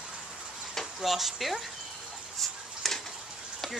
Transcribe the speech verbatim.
roosbeer.